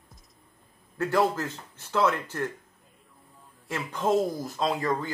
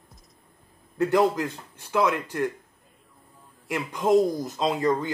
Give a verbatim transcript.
the dopest started to impose on your reality.